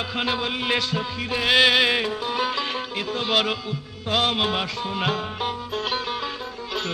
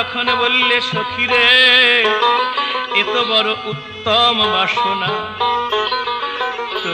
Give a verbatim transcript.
তখন বললে সখী রে এত বড় উত্তম বাসনা